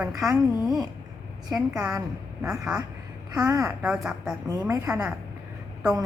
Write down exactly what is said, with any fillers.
ส่วนข้างนี้เช่นกันนะคะถ้าเราจับแบบนี้ไม่ถนัดตรง